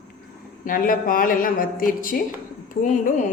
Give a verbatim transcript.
நல்ல பாலெல்லாம் வற்றிடுச்சு. பூண்டும்